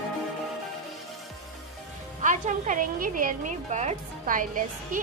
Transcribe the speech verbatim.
आज हम करेंगे Realme Buds वायरलेस की